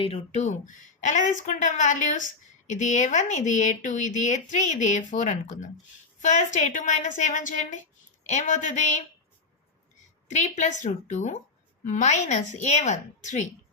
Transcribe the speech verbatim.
Root two. ఎలా తీసుకుంటాం values? ఇది ఏ వన్, ఇది ఏ టూ, ఇది ఏ త్రీ, ఇది ఏ ఫోర్ అనుకుందాం. ఫస్ట్ ఏ టూ మైనస్ ఏ వన్ చేయండి. ఏమవుతుంది? Three plus root two minus ఏ వన్ త్రీ.